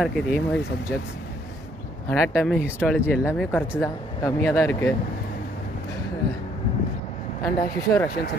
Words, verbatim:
இருக்குது. இதே மாதிரி சப்ஜெக்ட்ஸ் அனாட்டமி, ஹிஸ்டாலஜி எல்லாமே குறைச்சி தான் கம்மியாக தான் இருக்குது. And as usual Russian